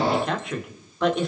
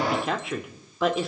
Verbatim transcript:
be captured. But if